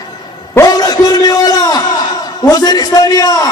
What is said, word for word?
Umre kurmiyorlar. O'zbekistonga